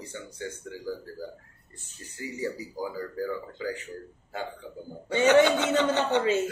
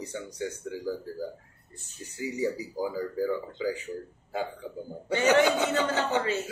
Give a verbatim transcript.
Isang sestrelon, di ba? It's, it's really a big honor, pero ako pressure, nakakabama. Pero hindi naman ako rin.